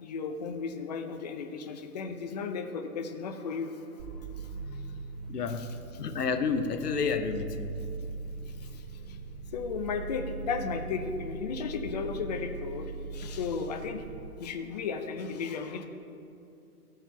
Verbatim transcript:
your own reason why you want to end the relationship, then it is now left for the person, not for you. Yeah, I agree with. I totally agree with you. So my take, that's my take. Relationship is also very broad. So I think we should, we as an individual, we need to